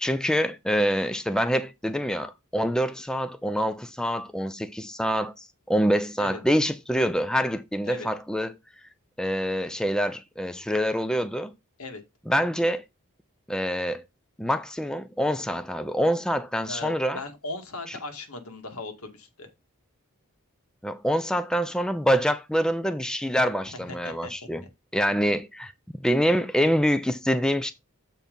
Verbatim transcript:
Çünkü e, işte ben hep dedim ya on dört saat, on altı saat, on sekiz saat, on beş saat değişip duruyordu. Her gittiğimde Evet, farklı e, şeyler, e, süreler oluyordu. evet. Bence e, maksimum on saat abi. on saatten Ee, sonra ben on saati aşmadım daha otobüste. on saatten sonra bacaklarında bir şeyler başlamaya başlıyor. Yani benim en büyük istediğim